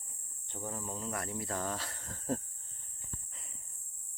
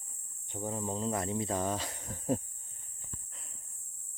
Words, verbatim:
저거는 먹는 거 아닙니다.